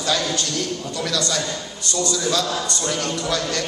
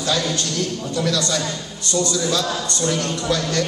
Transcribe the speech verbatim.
第一に求めなさい。そうすればそれに加えて